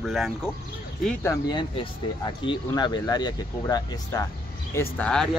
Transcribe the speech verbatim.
blanco. Y también este, aquí una velaria que cubra esta, esta área.